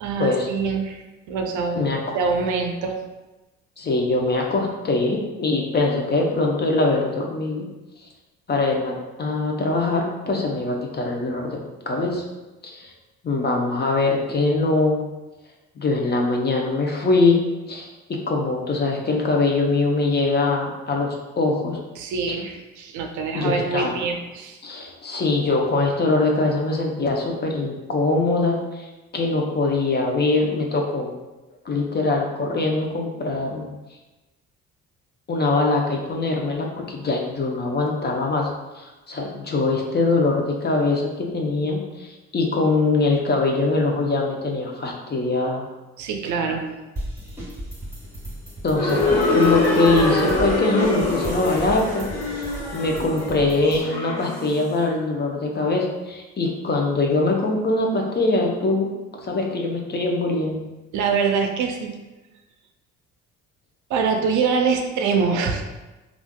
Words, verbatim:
Ah, Pues sí, o sea, me, de aco- aumento. sí, yo me acosté y pensé que de pronto el haber dormido para irme a, a trabajar, pues se me iba a quitar el dolor de cabeza. Vamos a ver que no. Yo en la mañana me fui y como tú sabes que el cabello mío me llega a los ojos, Sí, no te deja yo ver muy estaba, bien. sí, yo con este dolor de cabeza me sentía súper incómoda, que no podía ver, me tocó literal corriendo comprar una balaca y ponérmela porque ya yo no aguantaba más. O sea, yo este dolor de cabeza que tenía y con el cabello en el ojo ya me tenía fastidiada. Sí, claro. Entonces, lo que hice fue que nada, me puse la balaca, me compré una pastilla para el dolor de cabeza y cuando yo me compro una pastilla, tú sabes que yo me estoy muriendo. La verdad es que sí. Para tú llegar al extremo